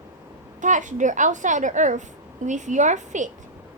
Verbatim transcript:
touch the outside of the earth with your feet,